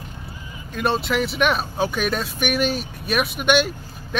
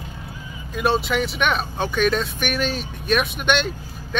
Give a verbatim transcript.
you know, changing out. Okay, that feeding yesterday,